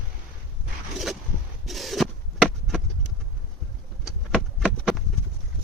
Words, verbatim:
(no speech)